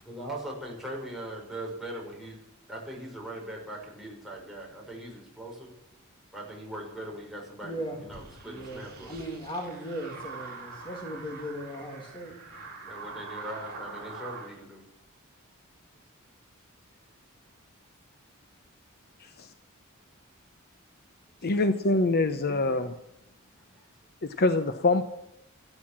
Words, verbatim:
Because I also think Travion does better when he's. I think he's a running back by committee type guy. I think he's explosive, but I think he works better when you got somebody, yeah. you know, split the yeah. snap. I mean, I was good, so especially what they did at Ohio State. And what they did at Ohio State, I mean, they showed what he could do. Stevenson is uh, it's because of the fumble.